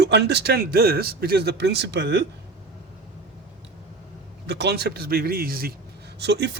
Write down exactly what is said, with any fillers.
To understand this, which is the principle, the concept is very easy. So if